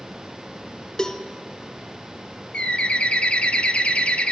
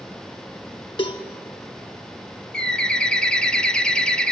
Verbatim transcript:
(no speech)